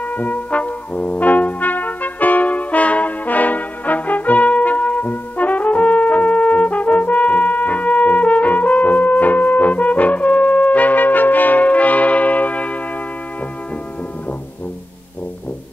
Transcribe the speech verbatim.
(no speech)